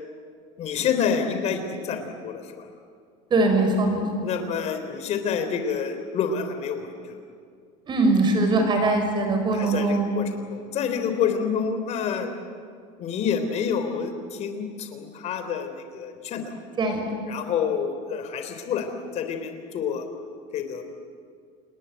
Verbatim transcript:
你现在应该已经在美国了，是吧？对，没错没错。那么你现在这个论文还没有完成？嗯，是的，就还在写的过程中。还在这个过程中，在这个过程中，那你也没有听从他的那个劝导，建议，然后呃还是出来了，在这边做这个